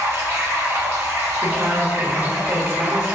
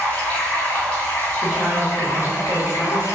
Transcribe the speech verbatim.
Total, das könnte ich super gut machen.